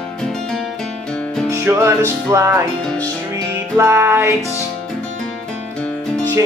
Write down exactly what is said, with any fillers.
Should us fly in the street lights?